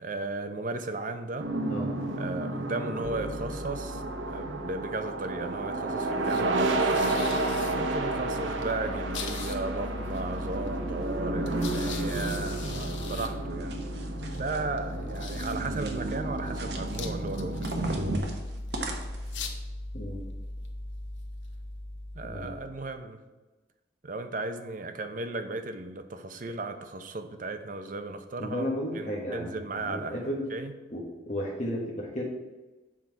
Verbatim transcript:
آه، الممارس العام ده اه. آه، قدامه ان هو يتخصص آه، ب- بكذا طريقه، ان هو يتخصص في الجامعه او يتخصص، ممكن يتخصص بقى جلديه، بطن، عظام، طوارئ، عمليات، براحته يعني. ده يعني على حسب المكان وعلى حسب المجموع اللي هو بيقوله. مم. آه، المهم، لو انت عايزني اكمل لك بقيه التفاصيل عن التخصصات بتاعتنا وازاي طب انا بنختارها، بقول لك ان- حاجه، انا انزل معايا على القهوه، نتقابل اوكي؟ و- واحكي لك واحكي لك